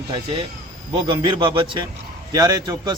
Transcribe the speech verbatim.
થાય છે બહુ ગંભીર બાબત છે. ત્યારે ચોક્કસ